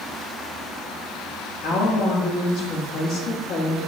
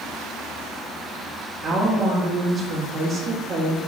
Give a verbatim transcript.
Our bondage from place to place